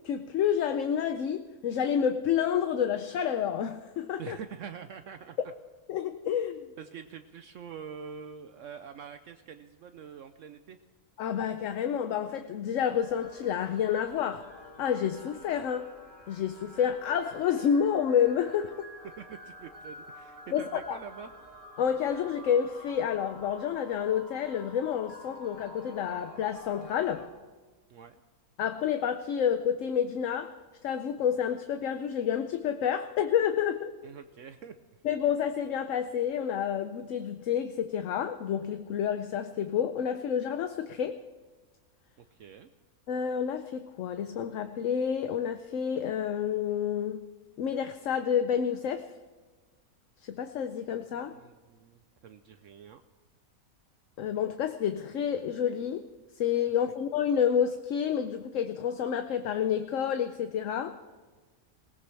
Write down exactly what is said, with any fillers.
que plus jamais de ma vie, j'allais me plaindre de la chaleur. Parce qu'il fait plus chaud euh, à Marrakech qu'à Lisbonne euh, en plein été? Ah bah carrément, bah en fait déjà le ressenti là, rien à voir. Ah j'ai souffert, hein. J'ai souffert affreusement même. Tu m'étonnes. Et t'as fait quoi là-bas? En quinze jours j'ai quand même fait, alors bon, déjà on avait un hôtel vraiment dans le centre, donc à côté de la place centrale. Ouais. Après on est parti euh, côté Médina. Je t'avoue qu'on s'est un petit peu perdu, j'ai eu un petit peu peur. Ok. Mais bon, ça s'est bien passé, on a goûté du thé, et cetera. Donc les couleurs, et cetera, c'était beau. On a fait le jardin secret. Ok. Euh, on a fait quoi? Laisse-moi me rappeler. On a fait euh, Médersa de Ben Youssef. Je sais pas si ça se dit comme ça. Ça me dit rien. Euh, bon, en tout cas, c'était très joli. C'est anciennement une mosquée, mais du coup, qui a été transformée après par une école, et cetera.